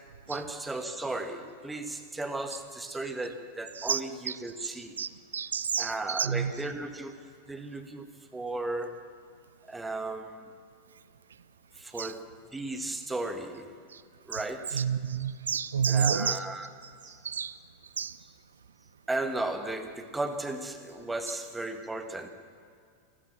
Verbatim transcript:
Want to tell a story. Please tell us the story that, that only you can see. Uh, like they're looking, they're looking for um, for this story, right? Uh, I don't know. The the content was very important.